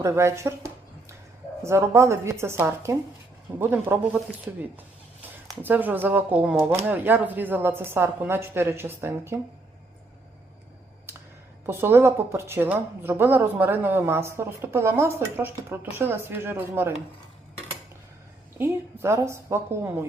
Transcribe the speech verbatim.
Добрий вечір. Зарубали дві цесарки. Будемо пробувати сувіт. Це вже завакуумоване. Я розрізала цесарку на чотири частинки. Посолила, поперчила. Зробила розмаринове масло. Розтопила масло і трошки протушила свіжий розмарин. І зараз вакуумую.